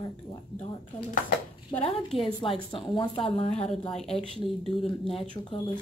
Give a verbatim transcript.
dark, like dark colors. But I guess like so, once I learn how to like actually do the natural colors,